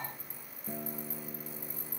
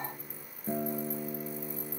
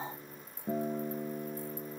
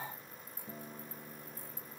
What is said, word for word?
(no speech)